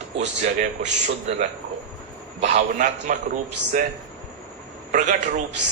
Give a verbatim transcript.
उस जगह को शुद्ध रखो, भावनात्मक रूप से, प्रकट रूप से